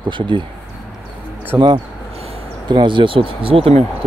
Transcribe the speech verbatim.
лошадей. Цена тринадцать девятьсот злотыми.